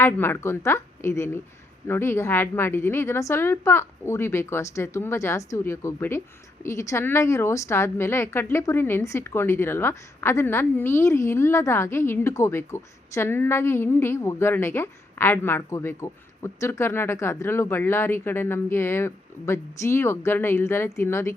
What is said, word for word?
Add ಮಾಡ್ಕೊತಾ ಇದ್ದೀನಿ ನೋಡಿ. ಈಗ ಆ್ಯಡ್ ಮಾಡಿದ್ದೀನಿ. ಇದನ್ನು ಸ್ವಲ್ಪ ಉರಿಬೇಕು ಅಷ್ಟೇ, ತುಂಬ ಜಾಸ್ತಿ ಉರಿಯೋಕ್ಕೆ ಹೋಗಬೇಡಿ. ಈಗ ಚೆನ್ನಾಗಿ ರೋಸ್ಟ್ ಆದಮೇಲೆ ಕಡಲೆಪುರಿ ನೆನೆಸಿಟ್ಕೊಂಡಿದ್ದೀರಲ್ವ ಅದನ್ನು ನೀರು ಇಲ್ಲದ ಹಾಗೆ ಹಿಂಡ್ಕೋಬೇಕು. ಚೆನ್ನಾಗಿ ಹಿಂಡಿ ಒಗ್ಗರಣೆಗೆ ಆ್ಯಡ್ ಮಾಡ್ಕೋಬೇಕು. ಉತ್ತರ ಕರ್ನಾಟಕ ಅದರಲ್ಲೂ ಬಳ್ಳಾರಿ ಕಡೆ ನಮಗೆ ಬಜ್ಜಿ ಒಗ್ಗರಣೆ ಇಲ್ದಲೇ ತಿನ್ನೋದಕ್ಕೆ